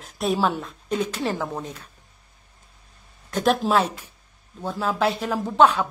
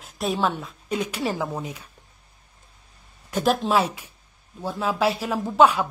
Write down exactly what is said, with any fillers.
tey man la ëllëg keneen la moo nekka te dat Mike war naa bàyyi xelam bu baax a